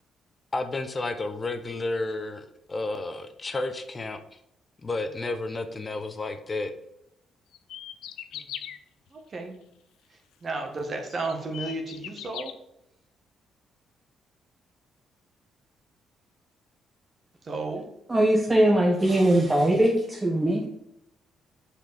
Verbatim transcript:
I've been to like a regular uh church camp, but never nothing that was like that. Okay. Now, does that sound familiar to you, Soul? So, Are you saying like being invited to meet